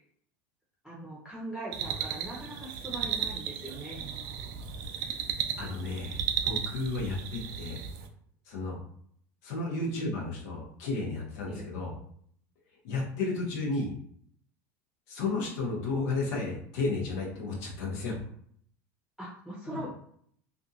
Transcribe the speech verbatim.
あの、考えちゃうから、なかなか人がいないんですよね。あのね、僕はやってて、その、その YouTuber の人、綺麗にやってたんですけど、やってる途中に、その人の動画でさえ丁寧じゃないって思っちゃったんですよ。あ、まあ、その